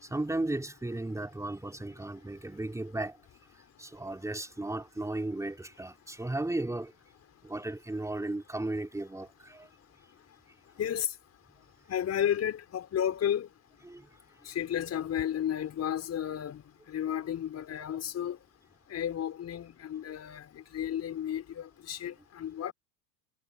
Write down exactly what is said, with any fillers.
Sometimes it's feeling that one person can't make a big impact, so or just not knowing where to start. So have you ever gotten involved in community work? Yes, I visited a local streetless as well, and it was uh, rewarding, but I also eye-opening, and uh, it really made you appreciate and what